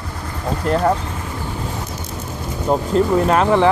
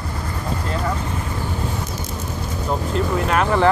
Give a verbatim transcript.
โอเคครับจบทริปลุยน้ำกันแล้ว